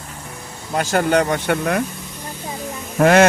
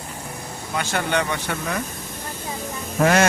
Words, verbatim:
মাশাআল্লাহ মাশাআল্লাহ। হ্যাঁ